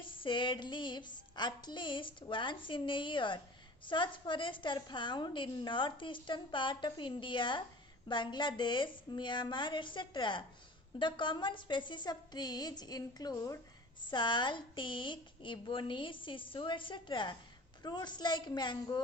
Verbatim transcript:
shed leaves at least once in a year. Such forests are found in northeastern part of India, Bangladesh, Myanmar, et cetera. The common species of trees include sal, teak, ebony, sissu, et cetera. Fruits like mango,